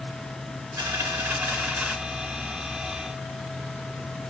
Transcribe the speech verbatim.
(no speech)